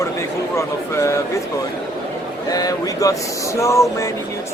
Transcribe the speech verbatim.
For the big bull run of uh, Bitcoin, and we got so many new